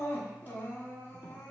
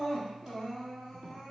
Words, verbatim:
(no speech)